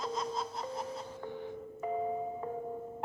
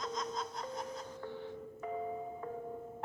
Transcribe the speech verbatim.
(no speech)